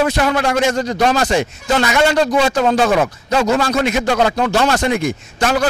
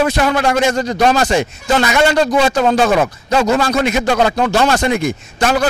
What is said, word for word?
অমিত শৰ্মা ডাঙৰীয়া যদি দম আছে তেওঁ নাগালেণ্ডত গো হত্যা বন্ধ কৰক, তেওঁ গো মাংস নিষিদ্ধ কৰক, তেওঁৰ দম আছে নেকি? তেওঁলোকৰ